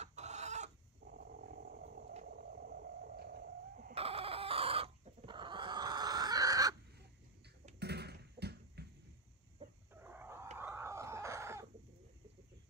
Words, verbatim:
(no speech)